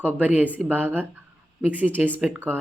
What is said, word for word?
కొబ్బరి వేసి బాగా మిక్సీ చేసి పెట్టుకోవాలి.